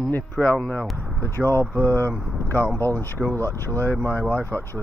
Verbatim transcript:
Nip round now. The job, um, Carlton Ball in school actually. My wife actually